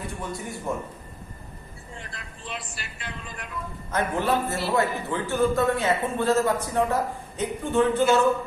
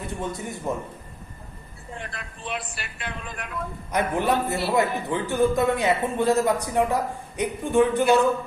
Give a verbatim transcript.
কিছু বলছিলিস বল। এটা টুয়ার্ড সেন্টার হলো কেন? আমি বললাম বাবা একটু ধৈর্য ধরতে হবে, আমি এখন বোঝাতে পারছি না, ওটা একটু ধৈর্য ধরো।